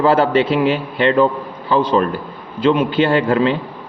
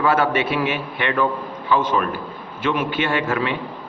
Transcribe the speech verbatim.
बाद आप देखेंगे हेड ऑफ हाउस होल्ड, जो मुखिया है घर में